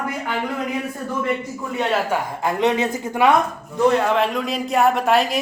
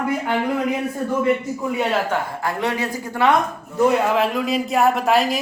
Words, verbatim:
अभी Anglo Indian से दो व्यक्ति को लिया जाता है। एंग्लो इंडियन से कितना? दो। अब एंग्लो इंडियन क्या है बताएंगे।